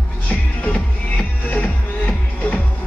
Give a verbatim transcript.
(no speech)